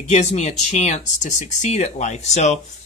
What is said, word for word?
It gives me a chance to succeed at life. So